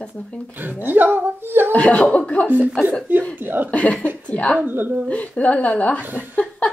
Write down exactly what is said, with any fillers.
das noch hinkriege. Ja, ja. Oh Gott. Also, ja, ja, ja. Die Lalala. Lalala.